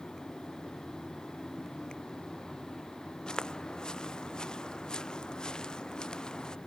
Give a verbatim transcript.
(no speech)